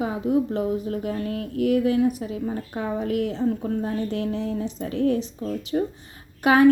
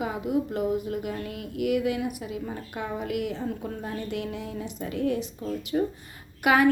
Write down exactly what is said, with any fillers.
కాదు, బ్లౌజులు కానీ ఏదైనా సరే మనకు కావాలి అనుకున్న దాన్ని దేనైనా సరే వేసుకోవచ్చు. కానీ